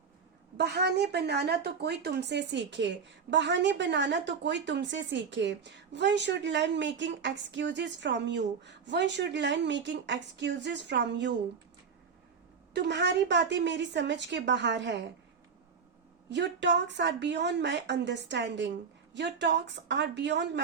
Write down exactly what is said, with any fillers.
बहाने बनाना तो कोई तुमसे सीखे, बहाने बनाना तो कोई तुमसे सीखे। One should learn making excuses from you, one should learn making excuses from you। तुम्हारी बातें मेरी समझ के बाहर है। Your talks are beyond my understanding, your talks are beyond my